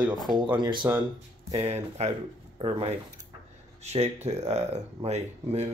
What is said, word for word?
a fold on your sun, and I or my shape to uh, my moon.